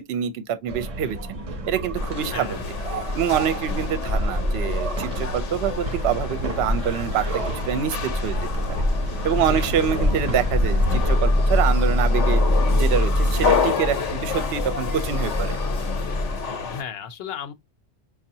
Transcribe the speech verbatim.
নিয়ে কিন্তু আপনি বেশ ভেবেছেন। এটা কিন্তু খুবই স্বাভাবিক। এবং অনেকের কিন্তু ধারণা যে চিত্রকল্প বা প্রতীক অভাবে কিন্তু আন্দোলনের বার্তা কিছুটা নিস্তেজ হয়ে যেতে পারে। এবং অনেক সময় কিন্তু এটা দেখা যায় যে চিত্রকল্প ছাড়া আন্দোলন আবেগে যেটা রয়েছে সেটা টিকিয়ে রাখা কিন্তু সত্যিই তখন কঠিন হয়ে পড়ে। হ্যাঁ, আসলে আম